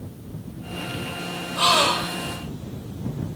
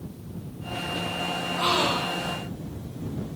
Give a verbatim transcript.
(no speech)